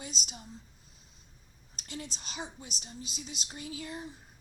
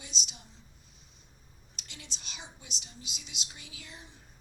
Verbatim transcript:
wisdom, and it's heart wisdom. You see this green here?